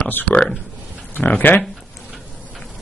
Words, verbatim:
squared. Okay?